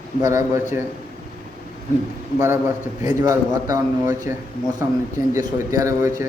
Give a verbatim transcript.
બરાબર છે બરાબર છે ભેજવાળું વાતાવરણ હોય છે, મોસમની ચેન્જીસ હોય ત્યારે હોય છે,